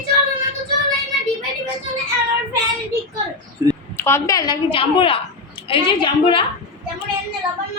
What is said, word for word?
চলো না তো চলো না ডিবে ডিবে চলে আর ফ্যান ঠিক করো কবে নাকি জাম্বুরা এই যে জাম্বুরা জাম্বুরা এনে লবণ